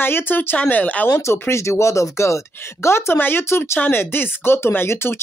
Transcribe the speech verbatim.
My YouTube channel, I want to preach the word of God. Go to my YouTube channel. This, go to my YouTube channel.